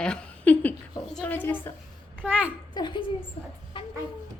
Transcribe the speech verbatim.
어, 떨어지겠어. 그만. 떨어지겠어. 안 돼.